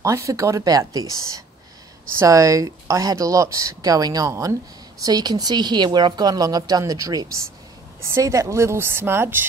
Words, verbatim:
I forgot about this. So I had a lot going on. So you can see here where I've gone along, I've done the drips. See that little smudge